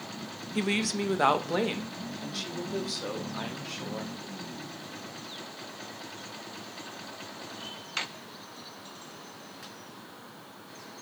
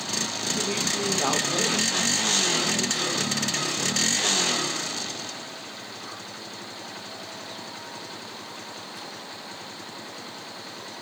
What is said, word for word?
He leaves me without winning.